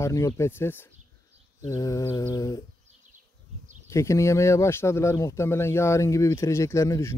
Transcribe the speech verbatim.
Karnıyol pet ses. Ee, kekini yemeye başladılar. Muhtemelen yarın gibi bitireceklerini düşünüyorum.